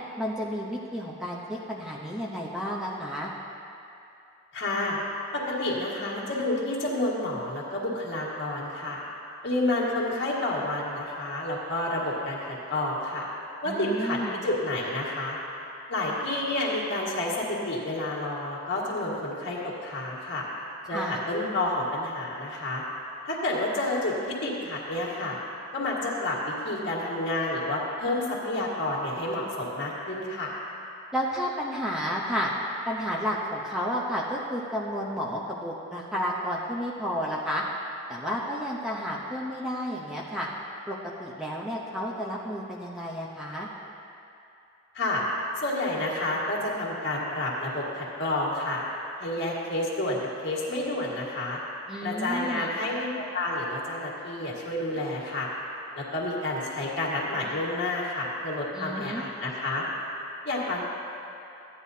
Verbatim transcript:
มันจะมีวิธีของการเช็คปัญหานี้ยังไงบ้างอะคะค่ะปกตินะคะจะดูที่จำนวนหมอแล้วก็บุคลากรค่ะปริมาณคนไข้ต่อวันนะคะแล้วก็ระบบการคัดกรองค่ะว่าอืติดขัดที่จุดมไหนนะคะหลายที่เนี่ยมีการใช้สถิติเวลารอแล้วก็จำนวนคนไข้ตกค้างค่ะเพื่อค่ะหาต้นตอของปัญหานะคะถ้าเกิดว่าเจอจุดที่ติดขัดเนี่ยค่ะก็มักจะปรับวิธีการทำงานหรือว่าเพิ่มทรัพยากรเนี่ยให้เหมาะสมมากขึ้นค่ะ แล้วถ้าปัญหาค่ะปัญหาหลักของเขาอะค่ะก็คือจำนวนหมอกับบุคลากรที่ไม่พอล่ะคะแต่ว่าก็ยังจะหาเพิ่มไม่ได้อย่างเงี้ยค่ะปกติแล้วเนี่ยเขาจะรับมือกันยังไงอะคะค่ะส่วนใหญ่นะคะก็จะทำการปรับระบบคัดกรองค่ะให้แยกเคสด่วนกับเคสไม่ด่วนนะคะอืกระจายงานมให้พยาบาลหรือว่าเจ้าหน้าที่อ่ะช่วยดูแลค่ะแล้วก็มีการใช้การนัดหมายล่วงหน้าค่ะเพื่อลดคอืวามแอมอัดนะคะอย่างบาง